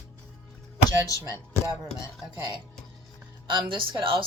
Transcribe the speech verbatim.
Judgment, government. Okay. Um, this could also